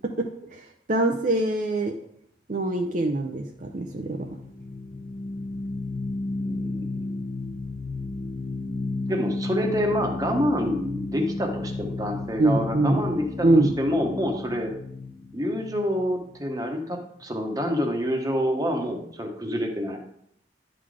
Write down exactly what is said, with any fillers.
男性の意見なんですかね、それは。でもそれでまあ我慢できたとしても、男性側が我慢できたとしても、うん、もうそれ友情って成り立っその男女の友情はもうそれ崩れてない。